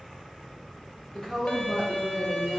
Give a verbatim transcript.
The colored butler had announced